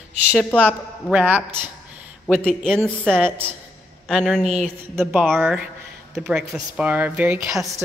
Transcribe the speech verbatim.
shiplap wrapped with the inset underneath the bar, the breakfast bar, very custom.